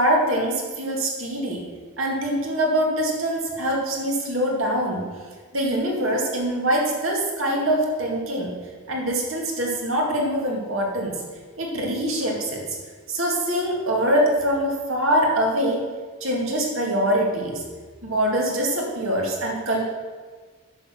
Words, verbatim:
Far things feel steady, and thinking about distance helps me slow down. The universe invites this kind of thinking, and distance does not remove importance, it reshapes it. So, seeing Earth from far away changes priorities, borders disappears, and cul-